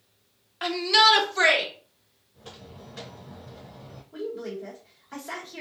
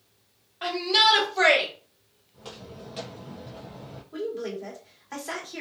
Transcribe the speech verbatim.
I'm not afraid! Will you believe it? I sat here